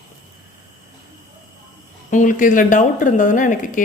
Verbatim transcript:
உங்களுக்கு இதில் டவுட் இருந்ததுன்னா எனக்கு கே